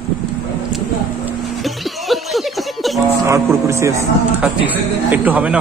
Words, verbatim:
আমার পুরোপুরি শেষ, খাচ্ছি একটু হবে না।